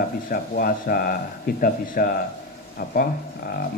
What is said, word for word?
bisa puasa, kita bisa apa